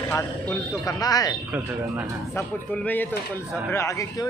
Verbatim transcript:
कुल तो करना है, कुल तो करना है, सब कुछ कुल में ही है तो कुल सब आगे क्यों